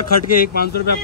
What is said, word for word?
खट के एक पाँच सौ रुपया